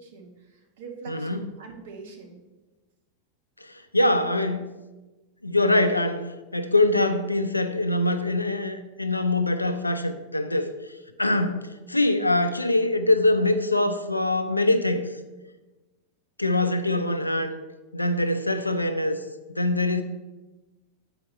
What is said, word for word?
reflection, and patience. Yeah, I mean, you're right, and it couldn't have been said in a much in a, in a more better fashion than this. See, actually, it is a mix of uh, many things. Curiosity on one hand, then there is self-awareness, then there is